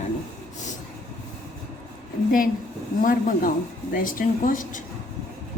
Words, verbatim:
then Mormugaon, Western Coast,